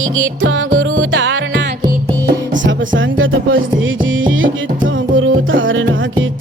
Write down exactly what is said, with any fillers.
ਕਿੱਥੋਂ ਗੁਰੂ ਧਾਰਨਾ ਕੀਤੀ। ਸਭ ਸੰਗਤ ਪੁੱਛਦੀ ਜੀ ਕਿੱਥੋਂ ਗੁਰੂ ਧਾਰਨਾ ਕੀਤੀ।